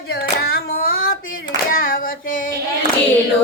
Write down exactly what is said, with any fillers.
જણા મોતી આવશે.